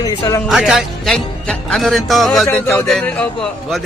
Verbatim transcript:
Isa lang. Ah, ch ch ch ano rin to, oh, golden chow din. Opo. Golden